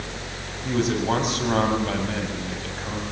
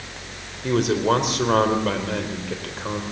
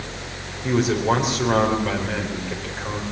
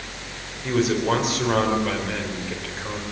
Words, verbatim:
He was at once surrounded by men eager to come